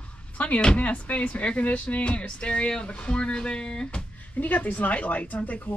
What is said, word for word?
Plenty of yeah, space for air conditioning and your stereo in the corner there. And you got these night lights, aren't they cool?